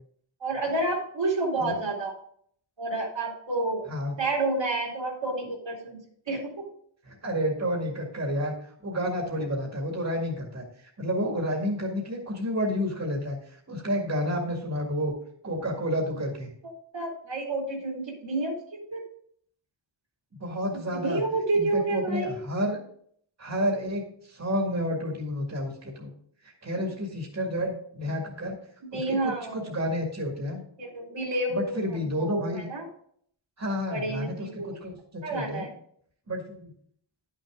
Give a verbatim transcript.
और अगर आप खुश हो बहुत जी। ज्यादा और आपको हाँ। सैड होना है तो आप टोनी कक्कर सुन सकते हो। अरे टोनी कक्कर यार, वो गाना थोड़ी बनाता है, वो तो राइमिंग करता है। मतलब वो राइमिंग करने के लिए कुछ भी वर्ड यूज कर लेता है। उसका एक गाना आपने सुना होगा, वो कोका कोला तू करके। उसका भाई ऑटो ट्यून कितनी है उसके अंदर, बहुत ज्यादा। कितनी ऑटो ट्यून इनफैक्ट है वो अपने भाई। हर हर एक सॉन्ग में ऑटो ट्यून होता है उसके तो। खैर उसकी सिस्टर जो है नेहा कक्कर, उसके नेहा, कुछ कुछ गाने अच्छे होते हैं। उसके तो मिले हो बट फिर तुम भी दोनों हमको, है भाई, ना, हाँ हाँ, बड़े गाने तो उसके नसीब कुछ वाले, कुछ अच्छा अच्छे होते गाना हैं। है। बट फिर भी